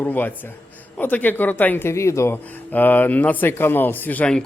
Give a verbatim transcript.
Отаке коротеньке відео на цей канал свіженько.